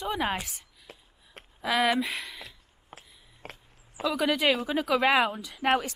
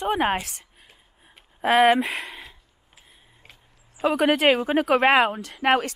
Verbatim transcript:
So nice. Um, what we're going to do, we're going to go round. Now it's